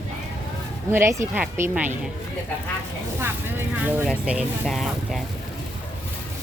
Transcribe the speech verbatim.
มือได้สิผักปีใหม่ฮะผักเลยฮะโลละแสนสาวจ้ะ